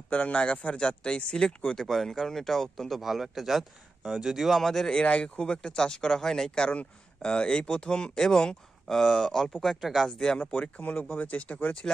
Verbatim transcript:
আপনারা নাগাফার জাতটাই সিলেক্ট করতে পারেন, কারণ এটা অত্যন্ত ভালো একটা জাত। যদিও আমাদের এর আগে খুব একটা চাষ করা হয় নাই, কারণ এই প্রথম এবং অল্প কয়েকটা গাছ দিয়ে আমরা পরীক্ষামূলকভাবে চেষ্টা করেছিলাম।